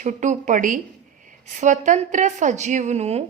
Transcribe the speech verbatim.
છૂટું પડી સ્વતંત્ર સજીવનું